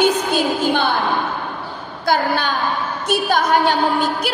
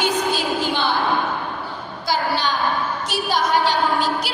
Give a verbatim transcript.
miskin iman. Karena kita hanya memikir